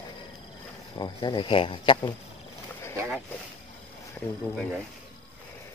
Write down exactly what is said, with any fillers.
Ồ, cái này khè chắc luôn. Ừ, vậy?